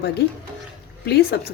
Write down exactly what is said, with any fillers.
Please subscribe.